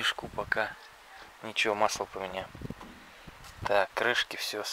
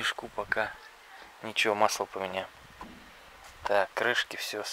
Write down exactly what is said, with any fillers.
Крышку пока. Ничего, масло поменяем. Так, крышки все